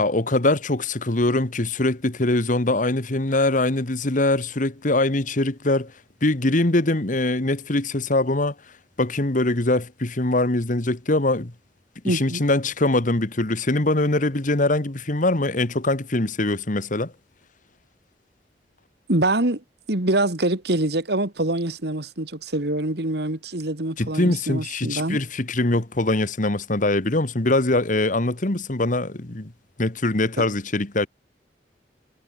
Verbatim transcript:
O kadar çok sıkılıyorum ki sürekli televizyonda aynı filmler, aynı diziler, sürekli aynı içerikler. Bir gireyim dedim e, Netflix hesabıma. Bakayım böyle güzel bir film var mı izlenecek diye ama Hı işin hı. içinden çıkamadım bir türlü. Senin bana önerebileceğin herhangi bir film var mı? En çok hangi filmi seviyorsun mesela? Ben biraz garip gelecek ama Polonya sinemasını çok seviyorum. Bilmiyorum hiç izledim mi Ciddi Polonya misin? sinemasından. Hiçbir fikrim yok Polonya sinemasına dair biliyor musun? Biraz ya, e, anlatır mısın bana ne tür ne tarz içerikler?